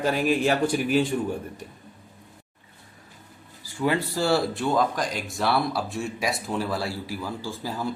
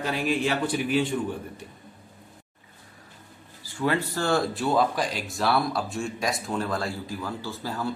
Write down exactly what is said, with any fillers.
करेंगे या कुछ रिवीजन शुरू कर देते हैं? स्टूडेंट्स, जो आपका एग्जाम अब जो टेस्ट होने वाला है यूटी वन, तो उसमें हम